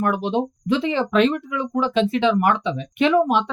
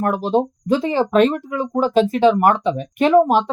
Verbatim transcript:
ಮಾಡಬಹುದು. ಜೊತೆಗೆ ಪ್ರೈವೇಟ್ ಗಳು ಕೂಡ ಕನ್ಸಿಡರ್ ಮಾಡ್ತವೆ. ಕೆಲವು ಮಾತ್ರ